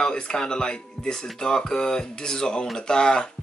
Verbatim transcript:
It's kind of like this is darker. This is on the thigh.